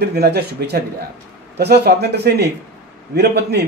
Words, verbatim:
दिनाच्या शुभेच्छा दिल्या. तसंच स्वातंत्र्य सैनिक वीरपत्नी